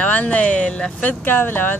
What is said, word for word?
La banda de la FedCap, la banda